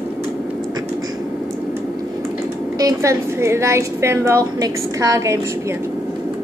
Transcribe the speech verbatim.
Irgendwann vielleicht werden wir auch Next Car Game spielen.